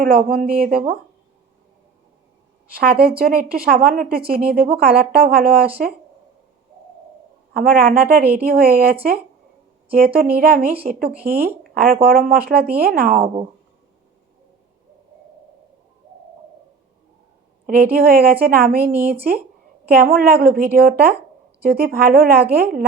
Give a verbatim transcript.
লবণ দিয়ে দেব, স্বাদের জন্য একটু সামান্য একটু চিনি দেব, কালারটাও ভালো আসে। আমার রান্নাটা রেডি হয়ে গেছে। যেহেতু নিরামিষ, একটু ঘি আর গরম মশলা দিয়ে নামাবো। রেডি হয়ে গেছে, নামিয়ে নিয়েছি। কেমন লাগলো ভিডিওটা? যদি ভালো লাগে